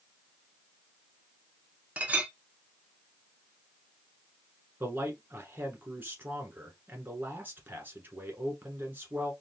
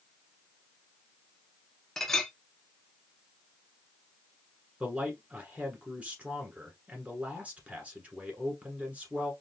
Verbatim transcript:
The light ahead grew stronger, and the last passageway opened and swelled